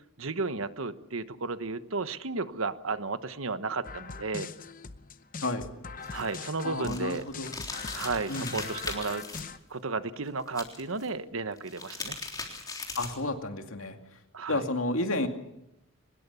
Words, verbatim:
従業員雇うっていうところで言うと、資金力があの私にはなかったので、はい。はい、その部ああ、分で、なるほど。はい、サポートしてもらうことができるのかっていうので連絡入れましたね。あ、そうだったんですね。じゃあ、はい。その以前